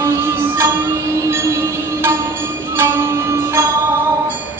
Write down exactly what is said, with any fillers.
(no speech)